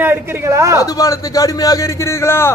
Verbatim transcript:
இருக்கிறீங்களா? மதுபானத்துக்கு அடிமையாக இருக்கிறீர்களா?